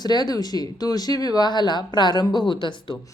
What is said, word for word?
दुसऱ्या दिवशी तुळशी विवाहाला प्रारंभ होत असतो.